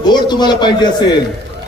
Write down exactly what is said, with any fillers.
गोड तुम्हाला पाहिजे असेल